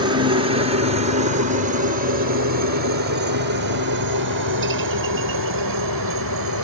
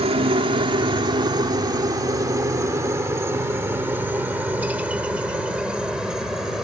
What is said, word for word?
(no speech)